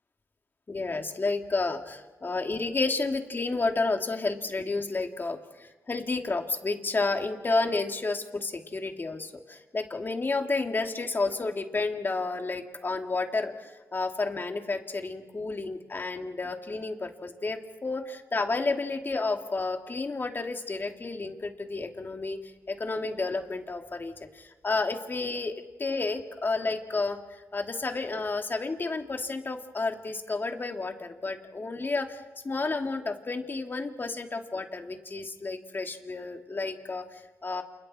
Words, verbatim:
Yes, like uh, uh, irrigation with clean water also helps reduce like uh, healthy crops, which uh, in turn ensures food security also. Like many of the industries also depend uh, like on water uh, for manufacturing, cooling, and uh, cleaning purpose. Therefore, the availability of uh, clean water is directly linked to the economy, economic development of a region. Uh, if we take uh, like uh, uh, the seven, uh, seventy-one percent of Earth is covered by water, but only a small amount of twenty-one percent of water, which is like fresh, uh, like uh, uh,